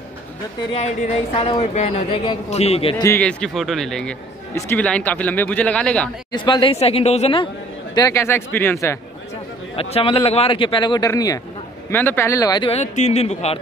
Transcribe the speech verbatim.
जो तेरी आईडी रही सारा वही बैन हो जाएगी। ठीक है ठीक है, इसकी फोटो नहीं लेंगे। इसकी भी लाइन काफी लंबी, मुझे लगा लेगा। इस बार तेरी सेकंड डोज है ना, तेरा कैसा एक्सपीरियंस है? अच्छा, अच्छा मतलब लगवा रखी है, पहले कोई डर नहीं है? मैंने तो पहले लगवाई थी, मैंने तीन दिन बुखार